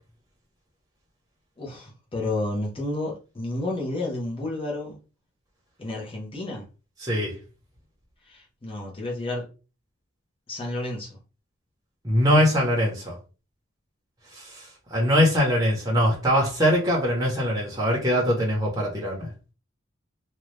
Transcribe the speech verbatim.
Uf, pero no tengo ninguna idea de un búlgaro en Argentina. Sí. No, te voy a tirar San Lorenzo. No es San Lorenzo. Ah, no es San Lorenzo, no. Estaba cerca, pero no es San Lorenzo. A ver qué dato tenés vos para tirarme.